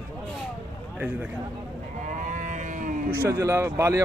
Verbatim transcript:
এই যে দেখেন কুষ্টিয়া জেলা বালিয়া